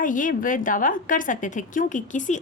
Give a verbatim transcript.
ये वे दावा कर सकते थे क्योंकि किसी